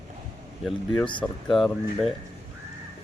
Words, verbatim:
L D F സർക്കാരിൻ്റെ